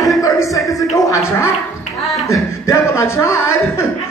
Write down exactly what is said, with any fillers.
thirty seconds ago, I tried. Devil, I tried.